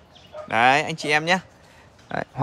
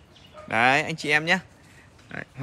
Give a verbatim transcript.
Đấy anh chị em nhé. Đấy.